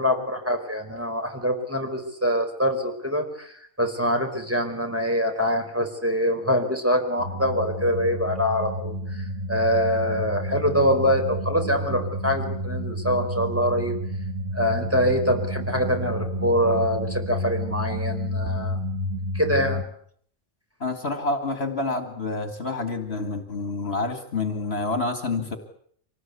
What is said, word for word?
بلعب كورة حاف يعني أنا جربت إن أنا ألبس ستارز وكده، بس ما عرفتش يعني إن أنا إيه أتعامل، بس بلبسه هجمة واحدة وبعد كده بقى إيه بقلعها على طول. آه حلو ده والله. طب خلاص يا عم، لو كده في حاجة ممكن ننزل سوا إن شاء الله قريب. آه أنت إيه، طب بتحب حاجة تانية غير الكورة؟ بتشجع فريق معين آه كده يعني؟ انا الصراحه بحب العب سباحه جدا، من عارف من وانا مثلا في